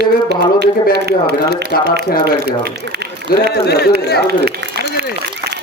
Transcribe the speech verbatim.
ভালো দেখে ব্যাগ দেওয়া হবে, নাহলে কাটার ছেঁড়া ব্যাগ দেওয়া হবে।